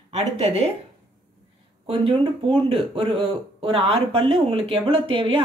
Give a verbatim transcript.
அடுத்தது கொஞ்சோண்டு பூண்டு, ஒரு ஒரு ஆறு பல்லு உங்களுக்கு எவ்வளவு தேவையோ